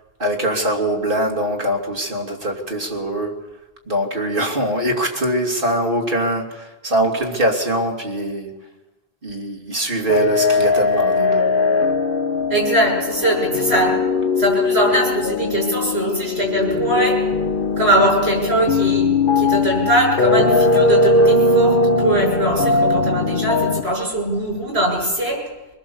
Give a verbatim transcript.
avec un sarrau blanc, donc en position d'autorité sur eux. Donc eux, ils ont écouté sans, aucun, sans aucune question, puis ils, ils suivaient là, ce qui était demandé. Exact, c'est ça. Mais ça, ça peut nous emmener à se poser des questions sur jusqu'à quel point, comme avoir quelqu'un qui, qui est autoritaire, puis comment une figure d'autorité forte peut influencer le comportement des gens. Tu penses juste aux gourous dans des sectes,